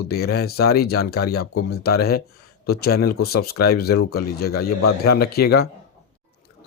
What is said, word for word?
दे रहे हैं, सारी जानकारी आपको मिलता रहे तो चैनल को सब्सक्राइब ज़रूर कर लीजिएगा, ये बात ध्यान रखिएगा।